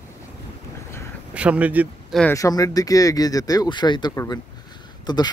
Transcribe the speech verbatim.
সামনের সামনের দিকে এগিয়ে যেতে উৎসাহিত করবেন। তো